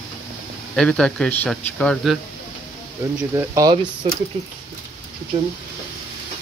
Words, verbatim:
Evet arkadaşlar çıkardı. Önce de abi sakı tut. Hocam